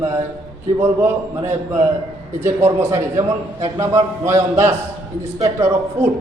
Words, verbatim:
কি বলবো মানে এই যে কর্মচারী যেমন এক নম্বর নয়ন দাস ইন্সপেক্টর অফ ফুড